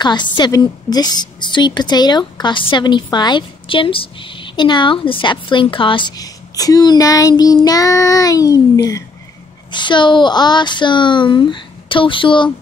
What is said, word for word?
cost seven. This sweet potato costs seventy-five gems, and now the sapling costs two ninety-nine. So awesome! Toadstool